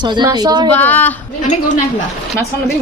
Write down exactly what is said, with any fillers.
বাহ আমি গম নাখলা মাছ খাম